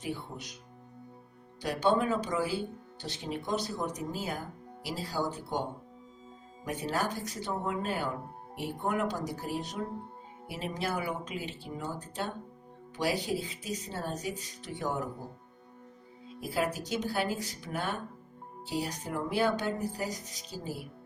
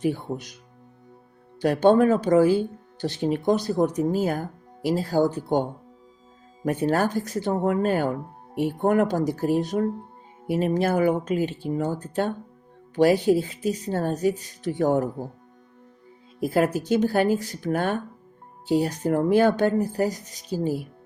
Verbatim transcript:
στίχους. Το επόμενο πρωί το σκηνικό στη Γορτινία είναι χαοτικό. Με την άφεξη των γονέων, η εικόνα που αντικρίζουν είναι μια ολόκληρη κοινότητα που έχει ρηχτεί στην αναζήτηση του Γιώργου. Η κρατική μηχανή ξυπνά και η αστυνομία παίρνει θέση στη σκηνή.